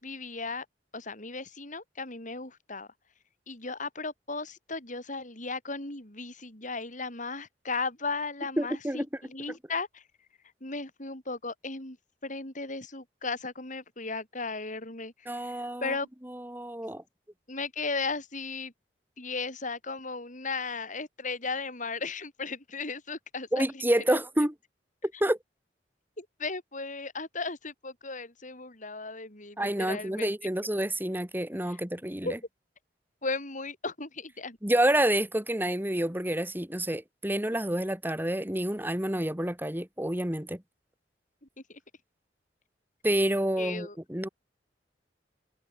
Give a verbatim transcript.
vivía, o sea, mi vecino que a mí me gustaba. Y yo a propósito, yo salía con mi bici, yo ahí la más capa, la más ciclista, me fui un poco enfrente de su casa que me fui a caerme, pero No. me quedé así tiesa como una estrella de mar enfrente de su casa, Muy literal. quieto. Después, hasta hace poco él se burlaba de mí, Ay, no, encima estoy literalmente. diciendo a su vecina que no, qué terrible. Fue muy humillante. Yo agradezco que nadie me vio porque era así, no sé, pleno las dos de la tarde, ni un alma no había por la calle, obviamente. Pero Eu, no,